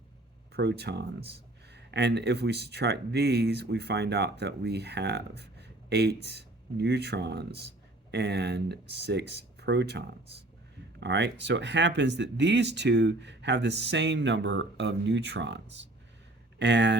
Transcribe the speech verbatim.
protons. And if we subtract these, we find out that we have eight neutrons and six protons. All right, so it happens that these two have the same number of neutrons. And